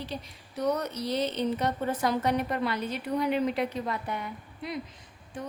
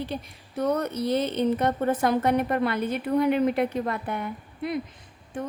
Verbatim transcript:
ठीक है। तो ये इनका पूरा सम करने पर मान लीजिए टू हंड्रेड मीटर क्यूब आता है। हम्म तो